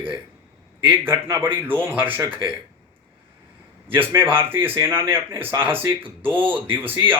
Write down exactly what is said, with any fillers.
गए। एक घटना बड़ी लोमहर्षक है जिसमें भारतीय सेना ने अपने साहसिक दो दिवसीय